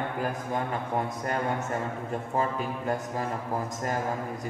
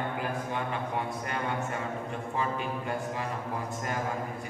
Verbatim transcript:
plus one upon seven, seven to the forty plus one upon seven is